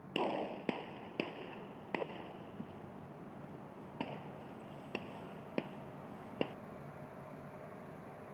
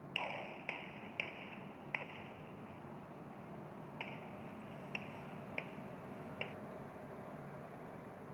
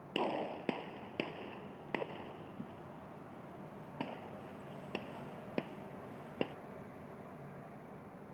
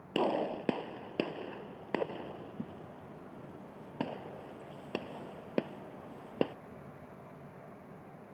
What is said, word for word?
(no speech)